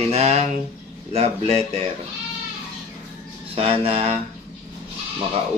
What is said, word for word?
ng love letter. Sana makauwi